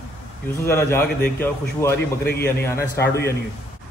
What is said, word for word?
यूसुफ जरा जाके देख के आओ खुशबू आ रही है बकरे की या नहीं, आना स्टार्ट हुई या नहीं हुई।